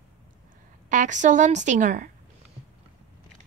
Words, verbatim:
excellent singer